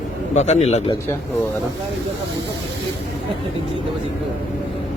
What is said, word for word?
Baka nilaglag siya o ano?